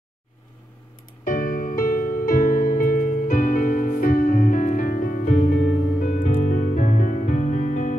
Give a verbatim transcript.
(no speech)